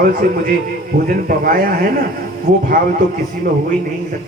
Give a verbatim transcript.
भाव से मुझे भोजन पवाया है ना, वो भाव तो किसी में हो ही नहीं सकता।